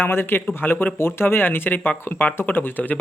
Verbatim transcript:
আমাদেরকে একটু ভালো করে পড়তে হবে আর নিচের এই পার্থক্যটা বুঝতে হবে যে